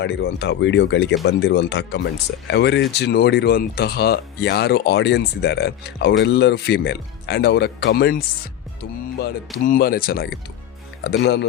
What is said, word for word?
ಮಾಡಿರುವಂತಹ ವಿಡಿಯೋಗಳಿಗೆ ಬಂದಿರುವಂತಹ comments, average ನೋಡಿರುವಂತಹ ಯಾರು ಆಡಿಯನ್ಸ್ ಇದ್ದಾರೆ ಅವರೆಲ್ಲರೂ ಫೀಮೇಲ್ ಆ್ಯಂಡ್ ಅವರ ಕಮೆಂಟ್ಸ್ ತುಂಬಾ ತುಂಬಾ ಚೆನ್ನಾಗಿತ್ತು. ಅದನ್ನು ನಾನು